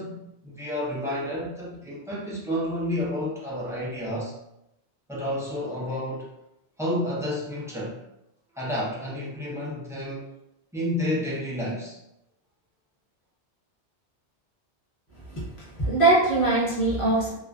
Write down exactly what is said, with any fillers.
We are reminded that impact is not only about our ideas but also about how others interact, adapt, and implement them in their daily lives. That reminds me of